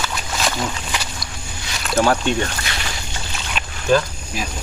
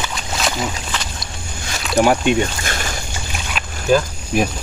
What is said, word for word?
Udah mati dia. Ya? Iya.